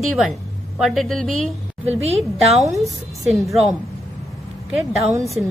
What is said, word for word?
fifty-one. What it will be? It will be Down's syndrome. Okay, Down syndrome.